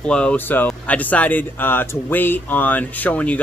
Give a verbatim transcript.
flow. So I decided uh, to wait on showing you guys